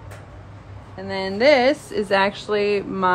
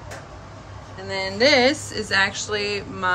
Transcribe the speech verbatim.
And then this is actually my